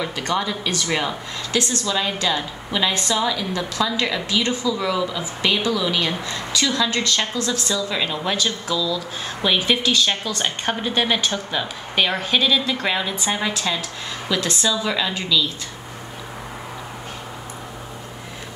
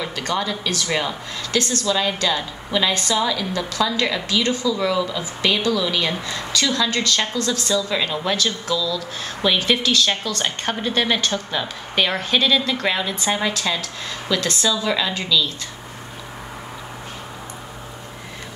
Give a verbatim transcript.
the God of Israel, this is what I have done. When I saw in the plunder a beautiful robe of Babylonian, two hundred shekels of silver and a wedge of gold, weighing fifty shekels, I coveted them and took them. They are hidden in the ground inside my tent, with the silver underneath.